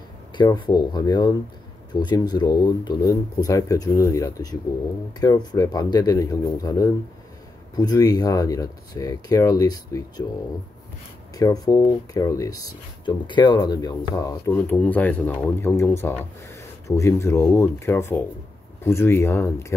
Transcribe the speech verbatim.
careful 하면 조심스러운 또는 보살펴주는 이란 뜻이고, careful에 반대되는 형용사는 부주의한 이란 뜻의 careless도 있죠. careful, careless. 전부 care라는 명사 또는 동사에서 나온 형용사. 조심스러운, careful. 부주의한,